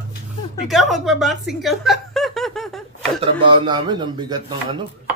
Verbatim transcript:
Ikaw magpa-boxing ka lang. Sa trabaho namin, ang bigat ng ano.